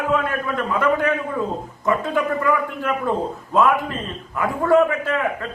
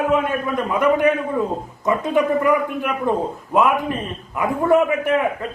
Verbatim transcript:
అనేటువంటి మదవదేనుగులు కట్టు తప్పి ప్రవర్తించినప్పుడు వాటిని అదుపులో పెట్టే